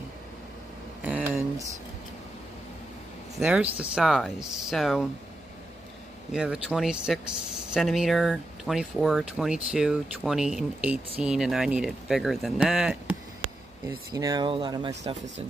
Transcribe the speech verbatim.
And there's the size. So you have a twenty-six centimeter, twenty-four, twenty-two, twenty, and eighteen, and I need it bigger than that. If you know, a lot of my stuff is in